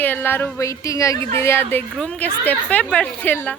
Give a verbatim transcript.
ಎಲ್ಲರೂ ವೈಟಿಂಗ್ ಆಗಿದ್ದೀರಿ. ಅದೇ ಗ್ರೂಮ್ಗೆ ಸ್ಟೆಪ್ಪೇ ಬರ್ತಿಲ್ಲ.